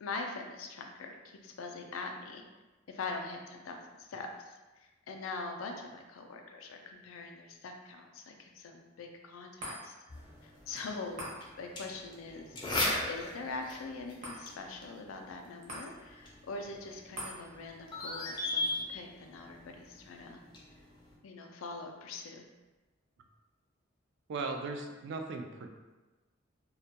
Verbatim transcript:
my fitness tracker keeps buzzing at me if I don't hit ten thousand steps. And now a bunch of my coworkers are comparing their step counts like it's some big contest. So my question is, is there actually anything special about that number? Or is it just kind of a random goal that someone picked and now everybody's trying to, you know, follow or pursue? Well, there's nothing per-